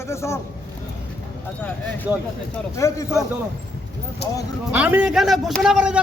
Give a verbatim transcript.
আমি এখানে ঘোষণা করে